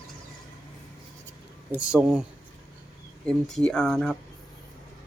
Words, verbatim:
เป็นทรง เอ็ม ที อาร์ นะครับ